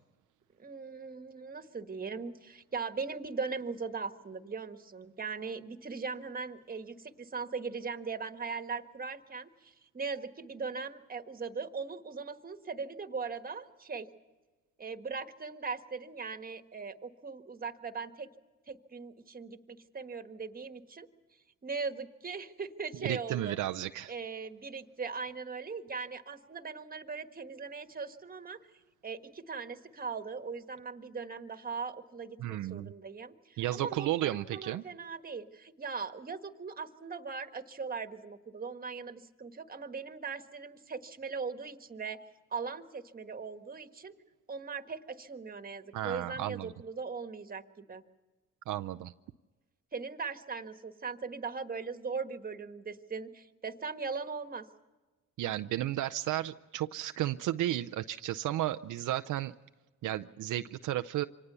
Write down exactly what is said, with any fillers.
Hmm, nasıl diyeyim? Ya benim bir dönem uzadı aslında biliyor musun? Yani bitireceğim hemen e, yüksek lisansa gireceğim diye ben hayaller kurarken ne yazık ki bir dönem e, uzadı. Onun uzamasının sebebi de bu arada şey e, bıraktığım derslerin yani e, okul uzak ve ben tek tek gün için gitmek istemiyorum dediğim için ne yazık ki şey Birikti mi oldu. birazcık? E, birikti aynen öyle. Yani aslında ben onları böyle temizlemeye çalıştım ama e, iki tanesi kaldı. O yüzden ben bir dönem daha okula gitmek Hmm. zorundayım. Yaz Ama okulu oluyor notlarım mu falan peki? fena değil. Ya yaz okulu aslında var, açıyorlar bizim okulda da. Ondan yana bir sıkıntı yok ama benim derslerim seçmeli olduğu için ve alan seçmeli olduğu için onlar pek açılmıyor ne yazık ki. O Ha, yüzden yaz anladım. okulu da olmayacak gibi. Anladım. Senin dersler nasıl? Sen tabii daha böyle zor bir bölümdesin desem yalan olmaz. Yani benim dersler çok sıkıntı değil açıkçası ama biz zaten yani zevkli tarafı